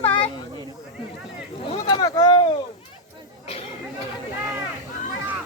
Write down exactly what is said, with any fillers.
ไปรู้ตะมาโก